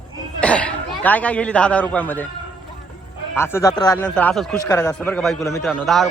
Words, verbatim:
काय काय गेली दहा दहा रुपयामध्ये. असं जत्रा झाल्यानंतर असंच खुश करायचं असतं बरं का बायकोला मित्रांनो. दहा